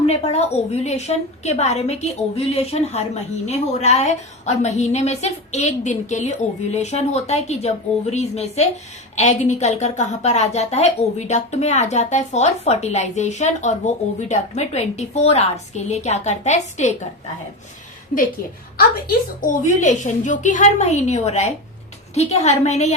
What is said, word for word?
हमने पढ़ा ओव्यूलेशन के बारे में कि ओव्यूलेशन हर महीने हो रहा है और महीने में सिर्फ एक दिन के लिए ओव्यूलेशन होता है कि जब ओवरीज में से एग निकलकर कहां पर आ जाता है, ओविडक्ट में आ जाता है फॉर फर्टिलाइजेशन, और वो ओविडक्ट में चौबीस आवर्स के लिए क्या करता है, स्टे करता है। देखिए अब इस ओव्यूलेशन जो कि हर महीने हो रहा है, ठीक है, हर महीने